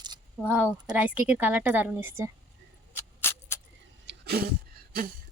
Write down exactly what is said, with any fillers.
Wow, rice কেকের কালারটা দারুণ এসছে।